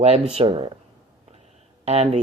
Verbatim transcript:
web server and the